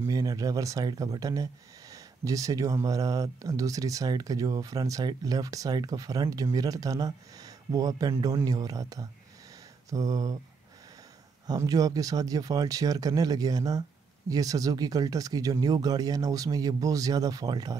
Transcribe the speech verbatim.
Main driver side का button है, जिससे जो हमारा दूसरी साइड का जो फ्रंट साइड लेफ़्ट साइड का फ्रंट जो मिरर था ना वो अप एंड डाउन नहीं हो रहा था। तो हम जो आपके साथ ये फॉल्ट शेयर करने लगे हैं ना, ये सुजुकी कल्टस की जो न्यू गाड़ी है ना उसमें ये बहुत ज़्यादा फॉल्ट आ रहा है।